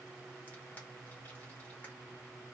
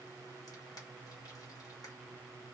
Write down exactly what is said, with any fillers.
(no speech)